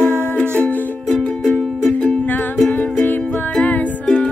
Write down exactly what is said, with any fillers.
(no speech)